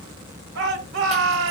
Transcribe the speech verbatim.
(no speech)